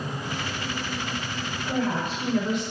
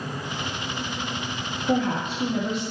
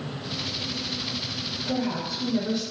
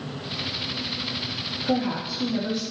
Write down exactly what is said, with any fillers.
Perhaps we never